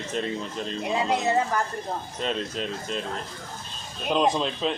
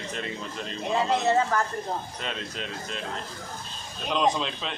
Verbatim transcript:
சரிங்கம்மா சரிங்கம்மா. சரி சரி சரி. எத்தனை வருஷமா இப்போ